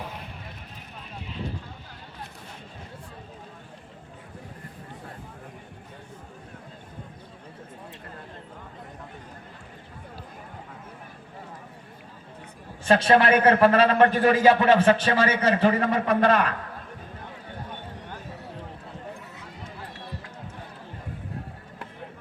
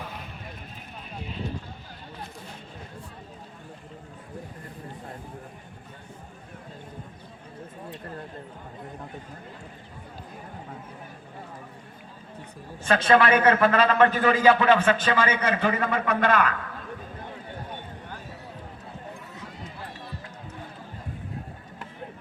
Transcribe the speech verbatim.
सक्षम आरेकर पंधरा नंबरची जोडी घ्या पुढे. सक्षम आरेकर जोडी नंबर पंधरा.